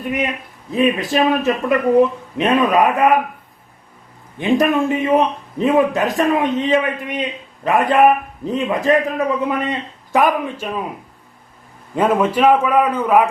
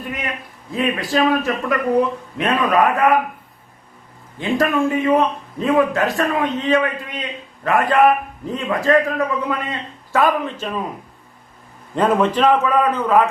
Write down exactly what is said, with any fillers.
ఈ విషయమును చెప్పుటకు నేను రాగా ఇంట నుండి నీవు దర్శనం ఇయ్యవైతివి. రాజా నీ వచేతనుడు వగుమని తాపమిచ్చను. నేను వచ్చినా కూడా నువ్వు రాక